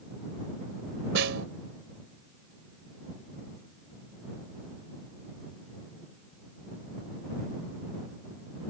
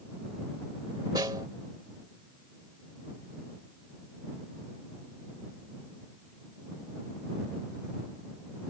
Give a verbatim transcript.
(no speech)